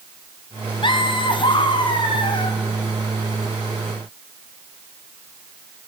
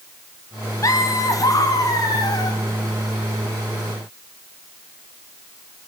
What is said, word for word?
(no speech)